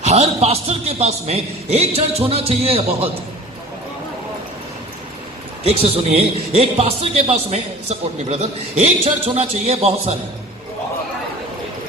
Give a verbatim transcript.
हर pastor के पास में एक चर्च होना चाहिए या बहुत? एक से सुनिए, एक पास्टर के पास में, सपोर्ट मी ब्रदर, एक चर्च होना चाहिए बहुत सारे?